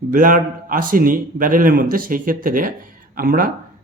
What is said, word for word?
blood আসেনি ব্যারেলের মধ্যে, সেই ক্ষেত্রে আমরা